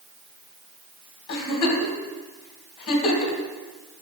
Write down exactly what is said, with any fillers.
(no speech)